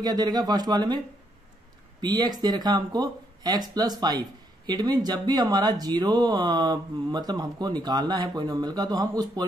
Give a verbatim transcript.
क्या दे रखा फर्स्ट वाले में पी एक्स दे रखा हमको x plus five. It mean जब भी हमारा जीरो मतलब हमको निकालना है पॉलिनोमियल का तो हम उस